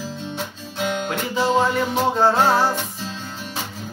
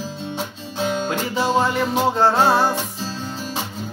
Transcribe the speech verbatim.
предавали много раз.